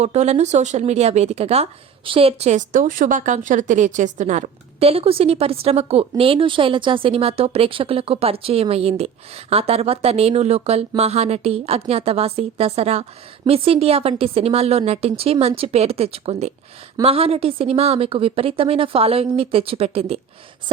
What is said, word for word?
ఫోటోలను social media వేదికగా share చేస్తూ శుభాకాంక్షలు తెలియజేస్తున్నారు. తెలుగు సినీ పరిశ్రమకు నేను శైలజ సినిమాతో ప్రేక్షకులకు పరిచయం అయ్యింది. ఆ తర్వాత నేను local, Mahanati, Agnyaathavaasi, Dasara, miss India వంటి సినిమాల్లో నటించి మంచి పేరు తెచ్చుకుంది. మహానటి సినిమా ఆమెకు విపరీతమైన ఫాలోయింగ్ని తెచ్చిపెట్టింది.